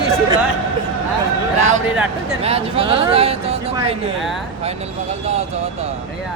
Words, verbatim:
rowdy नाटक match बघायला जायचं होतं फायनल फायनल बघायला जायचं होता